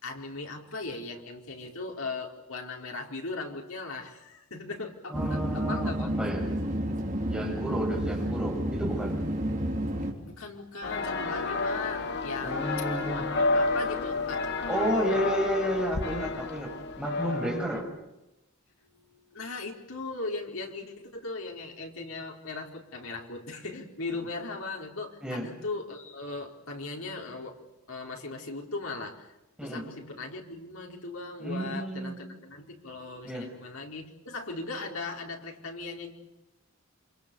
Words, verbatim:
Anime apa ya yang M C-nya itu eh, warna merah biru rambutnya lah. Apa apa nggak Bang? Apa ya? Yang Kuro, udah yang Kuro. Itu bukan? Bukan bukan satu lagi Bang. Yang apa gitu? Oh iya iya iya iya iya. Aku ingat aku ingat. Magnum Breaker. Nah itu yang yang itu tuh yang yang M C-nya merah putih, eh, merah putih, biru merah banget tuh. Iya. Ada tuh uh, Tamiya-nya uh, masih masih utuh malah. Terus aku simpen aja di rumah gitu Bang, buat Hmm. kenang-kenang nanti kalau misalnya Iya. kemana lagi. Terus aku juga ada ada track Tamiya-nya